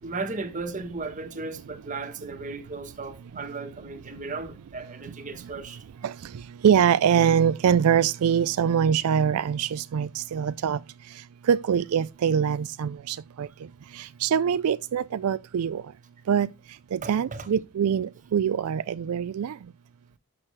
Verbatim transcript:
Imagine a person who adventurous but lands in a very closed off, unwelcoming environment. That energy gets crushed. Yeah, and conversely, someone shy or anxious might still adopt quickly if they land somewhere supportive. So maybe it's not about who you are, but the dance between who you are and where you land.